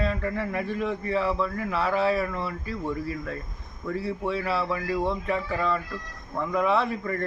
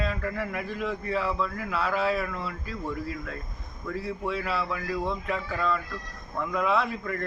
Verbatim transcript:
వెంటనే నదిలోకి ఆ బండి నారాయణ వంటి ఒరిగింది. ఒరిగిపోయిన ఆ బండి ఓం చక్ర అంటూ వందలాది ప్రజలు